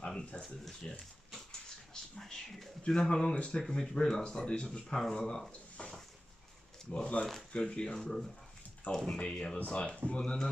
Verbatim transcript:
I haven't tested this yet. It's gonna smash you. Do you know how long it's taken me to realise that these are just parallel up? What? Like Goji and Ronin. Oh, from the other side. Well, no, no.